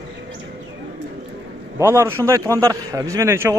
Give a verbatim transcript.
Балар ушундай туугандар биз менен чогуу